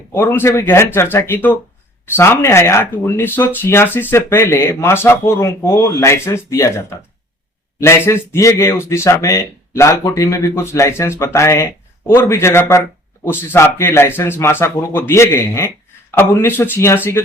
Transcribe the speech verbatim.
और उनसे भी गहन चर्चा की तो सामने आया कि उन्नीस सौ छियासी से पहले माशाखोरों को लाइसेंस दिया जाता था। लाइसेंस दिए गए उस दिशा में, लालकोठी में भी कुछ लाइसेंस बताए हैं, और भी जगह पर उस हिसाब के लाइसेंस माशाखोरों को दिए गए हैं। अब उन्नीस सौ छियासी के